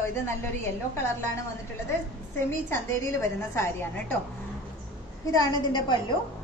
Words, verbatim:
ഇത് നല്ലൊരു യെല്ലോ കളറിലാണ് വന്നിട്ടുള്ളത്. സെമി ചന്തേരിയിൽ വരുന്ന സാരിയാണ് കേട്ടോ. ഇതാണ് ഇതിന്റെ പല്ലു.